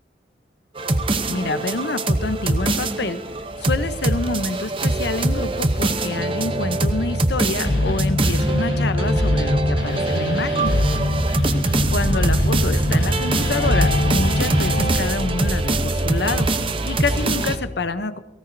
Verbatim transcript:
Mira, ver una foto antigua en papel suele ser un momento especial en grupo porque alguien cuenta una historia o empieza una charla sobre lo que aparece en la imagen. Cuando la foto está en la computadora, muchas veces cada uno la ve por su lado y casi nunca se paran a